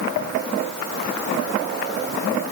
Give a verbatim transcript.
(no speech)